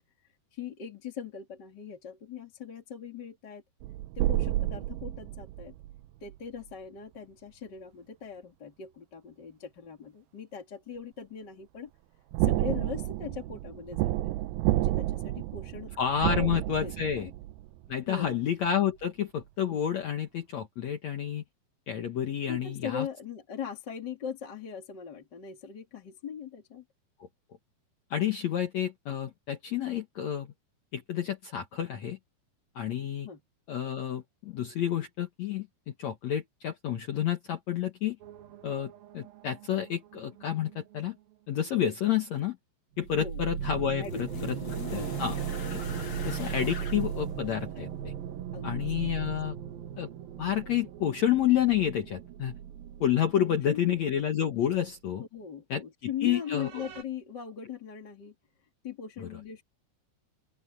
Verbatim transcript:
ही एक जी संकल्पना आहे ह्याच्यातून या सगळ्या चवी मिळतायत, ते पोषक पदार्थ पोटात जातायत, ते ते रसायनं त्यांच्या शरीरामध्ये तयार होतायत यकृतामध्ये, जठरामध्ये. मी त्याच्यातली एवढी तज्ञ नाही, पण सगळे रस त्याच्या पोटामध्ये जातायत. म्हणजे त्याच्यासाठी पोषण फार अ, महत्वाचं आहे. मिळतंय. नाहीतर हो. हल्ली काय होतं, की फक्त गोड आणि ते चॉकलेट आणि Cadbury ते तर आणि सगळं याच न रासायनिकच आहे असं मला वाटतं. नैसर्गिक काहीच नाहीये त्याच्यात. हो, हो. आणि शिवाय ते अ, त्याची ना एक अ, एक तर त्याच्यात साखर आहे आणि हं. अ, दुसरी गोष्ट की चॉकलेटच्या संशोधनात सापडलं, की अ, त्याचं एक अ, काय म्हणतात त्याला? जसं व्यसन असतं ना, की हो. परत-परत हवंय, परत-परत ॲडिक्ट. खायचंय. हां, तसं ॲडिक्टिव्ह अ, पदार्थ आहेत ते. अगदीच, आणि अ, अगदीच. अ, फार काही पोषण मूल्य नाहीये त्याच्यात. हं. कोल्हापूर पद्धतीने केलेला जो गूळ असतो, हो, त्यात हो. किती शून्य अ म्हटलं तरी वावगं ठरणार नाही. ती पोषण बरोबर. मूल्य